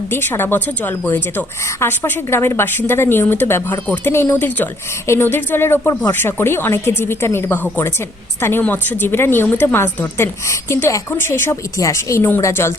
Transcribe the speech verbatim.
দিয়ে সারা বছর জল বয়ে যেত। আশপাশের গ্রামের বাসিন্দারা নিয়মিত ব্যবহার করতেন এই নদীর জল। এই নদীর জলের ওপর ভরসা করেই অনেকে জীবিকা নির্বাহ করেছেন। স্থানীয় মৎস্যজীবীরা নিয়মিত মাছ ধরতেন, কিন্তু এখন সেই সব ইতিহাস। এই নোংরা জল